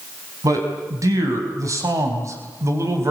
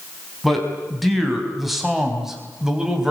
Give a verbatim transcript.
But dear, the Psalms, the little